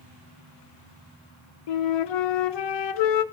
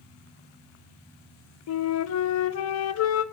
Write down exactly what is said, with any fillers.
(no speech)